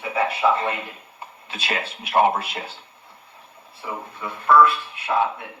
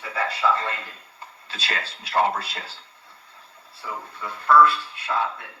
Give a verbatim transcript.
that that shot landed? The chest, Mister Aubrey's chest. So the first shot that